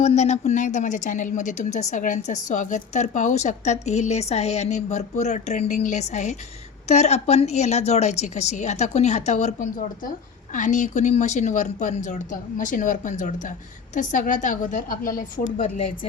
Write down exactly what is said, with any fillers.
वंदना पुन्हा एकदा माझ्या चॅनलमध्ये तुमचं सगळ्यांचं स्वागत। तर पाहू शकतात ही लेस आहे आणि भरपूर ट्रेंडिंग लेस आहे। तर आपण याला जोडायची कशी, आता कोणी हातावर पण जोडतं आणि कोणी मशीनवर पण जोडतं मशीनवर पण जोडतं तर सगळ्यात अगोदर आपल्याला फूट बदलायचं